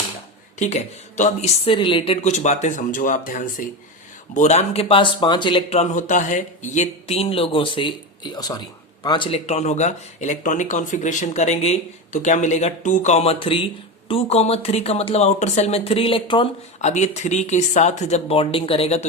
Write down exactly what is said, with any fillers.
रखेगा। ठीक है, तो अब इससे रिलेटेड कुछ बातें समझो आप ध्यान से। बोरान के पास पांच इलेक्ट्रॉन होता है, ये तीन लोगों से सॉरी पांच इलेक्ट्रॉन होगा। इलेक्ट्रॉनिक कॉन्फ़िगरेशन करेंगे तो क्या मिलेगा, two comma three. Two comma three का मतलब आउटर सेल में थ्री इलेक्ट्रॉन। अब ये थ्री के साथ जब बॉन्डिंग करेगा तो